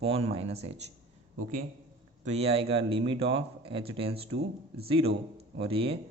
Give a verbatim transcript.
Upon minus H. Okay, तो ये आएगा limit of h tends to zero और ये